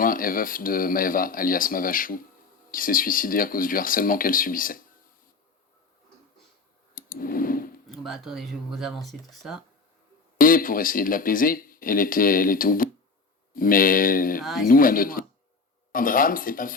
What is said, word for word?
est veuf de Maeva, alias Mavachou, qui s'est suicidée à cause du harcèlement qu'elle subissait. Bah attendez, je vais vous avancer tout ça. Et pour essayer de l'apaiser, elle était, elle était au bout. Mais ah, nous, à notre... Un drame, c'est pas